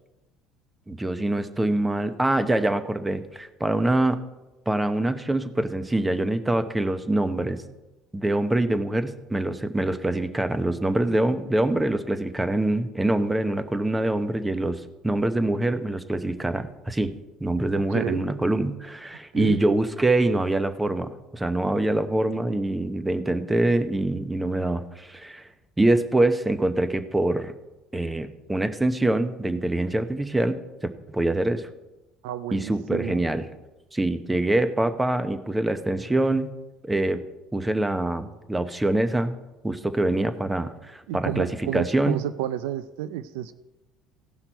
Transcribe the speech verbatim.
Yo si no estoy mal. Ah, ya, ya me acordé. Para una, para una acción súper sencilla, yo necesitaba que los nombres de hombre y de mujer me los, me los clasificaran. Los nombres de, hom- de hombre los clasificara en, en hombre, en una columna de hombre, y los nombres de mujer me los clasificara así, nombres de mujer en una columna. Y yo busqué y no había la forma, o sea, no había la forma y le intenté y, y no me daba. Y después encontré que por eh, una extensión de inteligencia artificial se podía hacer eso. Ah, Y súper buenísimo. genial. Sí, llegué, papá, y puse la extensión, eh, puse la, la opción esa, justo que venía para, ¿Y para cómo, cómo, cómo clasificación. se pone esa este, extensión?